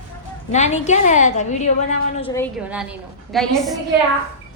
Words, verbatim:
નાની ક્યારે આવ્યા હતા? વિડીયો બનાવવાનો જ રહી ગયો નાનીનો. ગાઈસ